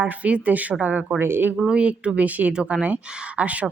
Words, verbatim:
আর piece দেড়শো টাকা করে। এগুলোই একটু বেশি এই দোকানে। আর সব